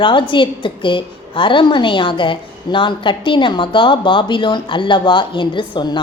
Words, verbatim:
ராஜ்யத்துக்கு அரண்மனையாக நான் கட்டின மகா பாபிலோன் அல்லவா என்று சொன்னான்.